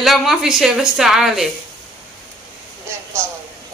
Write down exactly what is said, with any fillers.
لا ما في شيء، بس تعالي.